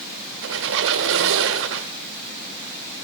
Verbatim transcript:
(no speech)